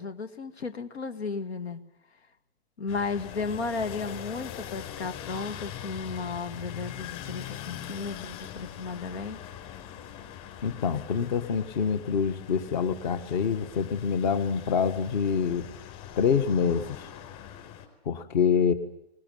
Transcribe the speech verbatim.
todo sentido, inclusive, né? Mas demoraria muito para ficar pronto, assim, uma obra dessas de trinta centímetros aproximadamente. Então, trinta centímetros desse alucarte aí, você tem que me dar um prazo de três meses, porque